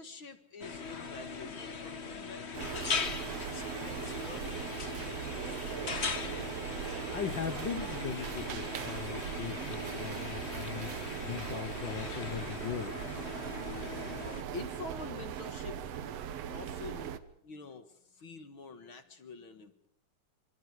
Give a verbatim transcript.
Ship is I have been benefited from the cooperation in the world. Informal mentorship often, you know, feel more natural and